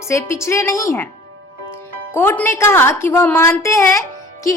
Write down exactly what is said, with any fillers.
से पिछड़े नहीं हैं। कोर्ट ने कहा कि वह मानते हैं कि